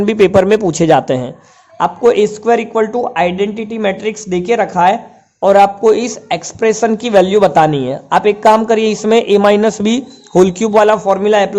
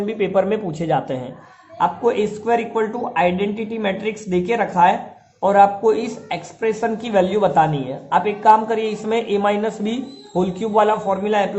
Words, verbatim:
भी पेपर में पूछे जाते हैं। आपको ए square equal to identity matrix देके रखा है और आपको इस एक्सप्रेशन की वैल्यू बतानी है। आप एक काम करिए, इसमें ए माइनस बी होल क्यूब वाला फॉर्मूला अप्लाई